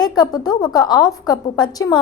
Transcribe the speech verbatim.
కప్పుతో ఒక half cup పచ్చి